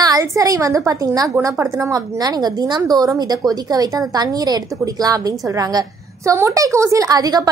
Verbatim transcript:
அல்சரை வந்து பார்த்திங்கன்னா குணப்படுத்தணும் அப்படின்னா நீங்கள் தினம்தோறும் இதை கொதிக்க வைத்து அந்த தண்ணீரை எடுத்து குடிக்கலாம் அப்படின்னு சொல்கிறாங்க. ஸோ முட்டைக்கோஸில் அதிக